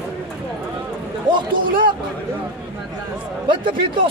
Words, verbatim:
Oqto'g'liq. Bitta